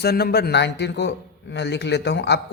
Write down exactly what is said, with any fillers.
Question number nineteen को मैं लिख लेता हूँ। आपको